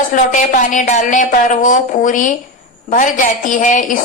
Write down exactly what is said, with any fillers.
दस लोटे पानी डालने पर वो पूरी भर जाती है। इस